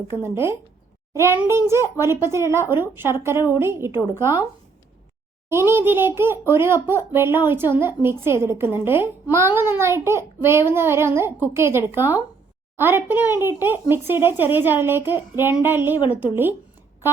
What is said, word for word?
കൊടുക്കുന്നുണ്ട്. രണ്ടിഞ്ച് വലിപ്പത്തിലുള്ള ഒരു ശർക്കര കൂടി ഇട്ട് കൊടുക്കാം. ഇനി ഇതിലേക്ക് ഒരു കപ്പ് വെള്ളം ഒഴിച്ച് ഒന്ന് മിക്സ് ചെയ്തെടുക്കുന്നുണ്ട്. മാങ്ങ നന്നായിട്ട് വേവുന്ന വരെ ഒന്ന് കുക്ക് ചെയ്തെടുക്കാം. അരപ്പിന് വേണ്ടിയിട്ട് മിക്സിയുടെ ചെറിയ ജാറിലേക്ക് രണ്ടല്ലി വെളുത്തുള്ളി,